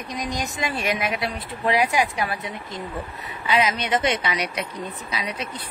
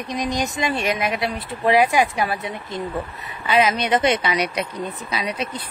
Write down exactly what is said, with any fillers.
কিনে নিয়ে এসলাম, হিরের নাগাটা মিষ্টি পরে আছে, আজকে আমার জন্য কিনবো। আর আমি দেখো এই কানেরটা কিনেছি, কানেরটা কি